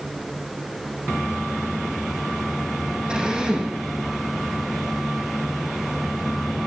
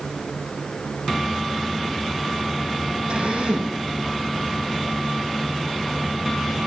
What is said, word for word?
(no speech)